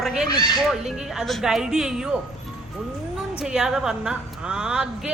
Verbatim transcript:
പുറകെ നിൽക്കോ ഇല്ലെങ്കിൽ അത് ഗൈഡ് ചെയ്യോ ഒന്നും ചെയ്യാതെ വന്ന ആകെ